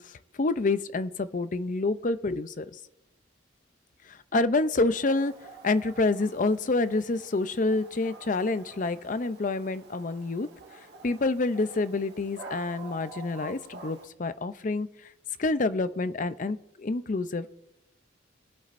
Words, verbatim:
food waste and supporting local producers. Urban social enterprises also addresses social cha- challenge like unemployment among youth, people with disabilities and marginalized groups by offering skill development and an inclusive